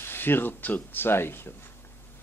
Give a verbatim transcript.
vierte Zeichen.